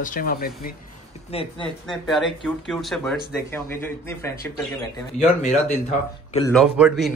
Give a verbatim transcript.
First time आपने इतनी इतने इतने इतने प्यारे क्यूट क्यूट से बर्ड्स देखे होंगे जो इतनी फ्रेंडशिप करके बैठे हैं। यार मेरा दिल था कि लव बर्ड भी